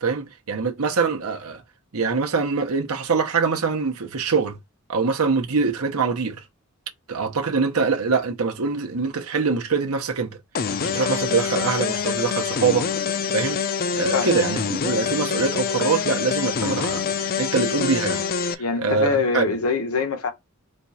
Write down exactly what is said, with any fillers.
فاهم؟ يعني م- مثلا آه، يعني مثلا م- انت حصل لك حاجه مثلا في في الشغل، او مثلا مدير اتخانقت مع مدير، اعتقد ان انت لا, لا انت مسؤول ان انت تحل المشكله دي بنفسك انت. مش هتروح مثلا تدخل اهلك، مش هتروح تدخل صحابك. فاهم؟ آه كده يعني، في بيبقى في مسؤوليات او قرارات لا لازم يعتمد على انت اللي تقوم بيها يعني. يعني انت آه دي فاهم حاجه. زي زي ما فاهم